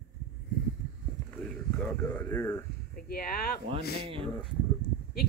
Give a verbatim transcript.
These are cockeyed here. Yeah. One hand.